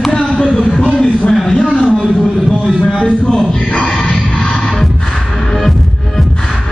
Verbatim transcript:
Now for the bonus round. Y'all know how we do it, the bonus round. It's called